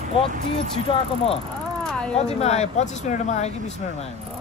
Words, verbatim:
कति छिटो आएको म कतिमा आए पच्चीस मिनेटमा आए कि बीस मिनेटमा आए